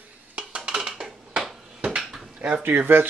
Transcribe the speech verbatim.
After your vegetables